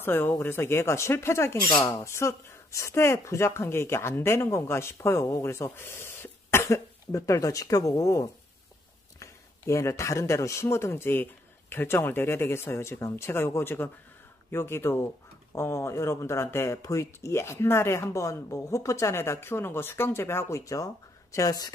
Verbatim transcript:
어요. 그래서 얘가 실패작인가 수, 수대 부작한 게 이게 안 되는 건가 싶어요. 그래서 몇 달 더 지켜보고 얘를 다른 데로 심으든지 결정을 내려야 되겠어요. 지금 제가 요거 지금 여기도 어 여러분들한테 보이 옛날에 한번 뭐 호프잔에다 키우는 거 수경재배 하고 있죠. 제가 수